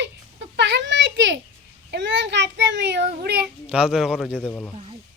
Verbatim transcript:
পাহাড় মাইতে এমন কাটতে আমি ওগুড়ে তাড়াতাড়ি করো যেতে বলো